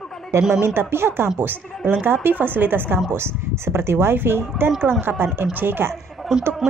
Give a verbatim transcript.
dan meminta pihak kampus melengkapi fasilitas kampus seperti wifi dan kelengkapan M C K untuk